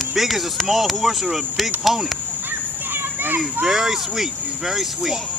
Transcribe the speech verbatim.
big as a small horse or a big pony. And he's very sweet. He's very sweet.